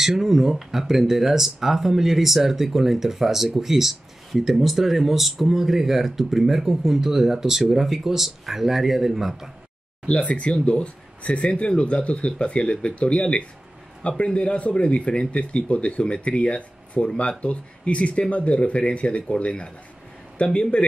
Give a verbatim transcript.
En lección uno aprenderás a familiarizarte con la interfaz de QGIS y te mostraremos cómo agregar tu primer conjunto de datos geográficos al área del mapa. La sección dos se centra en los datos geoespaciales vectoriales. Aprenderás sobre diferentes tipos de geometrías, formatos y sistemas de referencia de coordenadas. También veremos